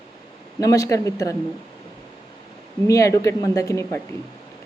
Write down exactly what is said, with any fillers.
नमस्कार मित्रांनो, मी ॲडव्होकेट मंदाकिनी पाटील.